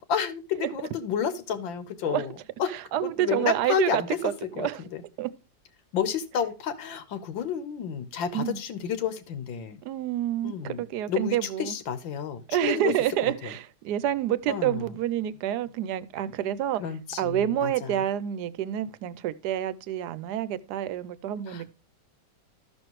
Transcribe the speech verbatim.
아 근데 그것도 몰랐었잖아요. 그죠? 맞아요. 아 그것도 근데 정말 맥락 파악이 아이돌 안 됐었을 것 같았거든요. 같은데. 멋있다고 파 아 그거는 잘 음. 받아주시면 되게 좋았을 텐데. 음 음. 그러게요. 너무 근데 뭐 위축되시지 마세요. 충격이 있었을 것 같아요. 예상 못했던 어. 부분이니까요. 그냥 아 그래서 아 그렇지. '외모에 맞아. 대한 얘기는 그냥 절대 하지 않아야겠다.' 이런 걸 또 한 번 느